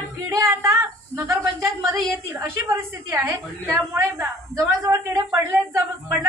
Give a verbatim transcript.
किडे आता नगरपंचायत मध्ये येतील अशी परिस्थिती आहे, त्यामुळे जवळजवळ किडे पडले पडणार